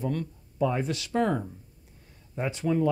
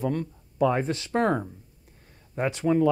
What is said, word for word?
them by the sperm. That's when